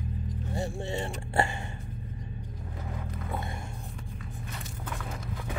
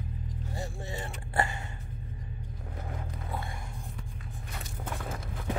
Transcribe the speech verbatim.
And then